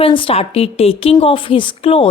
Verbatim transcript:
started taking off his clothes.